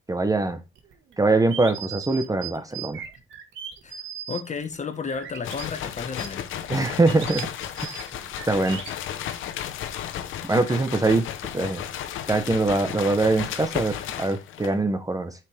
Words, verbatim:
Que vaya, que vaya bien para el Cruz Azul y para el Barcelona. Ok, solo por llevarte la contra, que pase la América. Está bueno. Bueno, pues, pues ahí, eh, cada quien lo va, lo va a ver ahí en su casa, a ver, a ver que gane el mejor ahora sí.